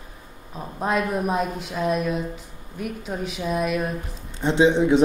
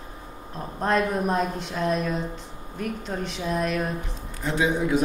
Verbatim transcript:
A Bible Mike is eljött, Viktor is eljött. Hát